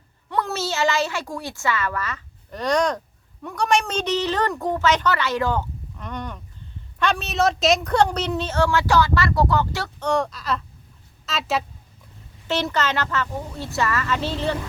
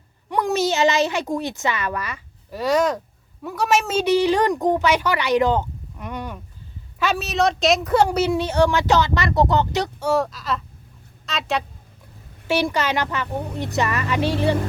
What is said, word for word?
มึงมีอะไรให้กูอิจฉาวะเออมึงก็ไม่มีดีลื่นกูไปเท่าไหร่ดอกอืมถ้ามีรถเก๋งเครื่องบินนี่เออมาจอดบ้านกอกๆจึกเอออ่ะอาจจะตีนกายนะพักโอ้อิจฉาอันนี้เรื่อง